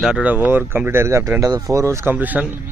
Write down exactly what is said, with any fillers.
That over complete after another four hours completion.